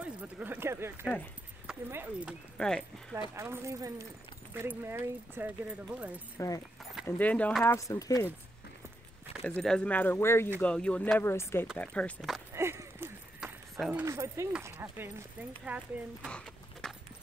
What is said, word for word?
boys about to grow together. Right. You're married. Right. Like, I don't believe in getting married to get a divorce. Right. And then don't have some kids. Because it doesn't matter where you go, you'll never escape that person. So. I mean, but things happen. Things happen.